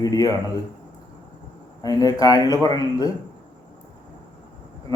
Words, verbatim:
Video ആണത്. അതിൻ്റെ കാര്യങ്ങൾ പറയുന്നത്